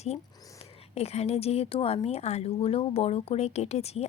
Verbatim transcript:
এখানে যেহেতু আমি আলুগুলোও বড় করে কেটেছি,